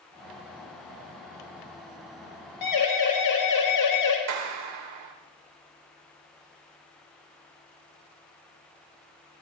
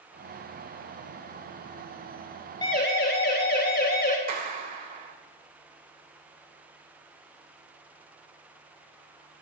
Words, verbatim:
(no speech)